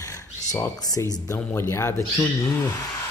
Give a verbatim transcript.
Só que vocês dão uma olhada que o ninho